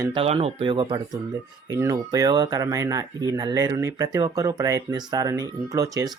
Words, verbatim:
ఎంతగానో ఉపయోగపడుతుంది. ఇన్ని ఉపయోగకరమైన ఈ నల్లేరుని ప్రతి ఒక్కరూ ప్రయత్నిస్తారని, ఇంట్లో చేసుకు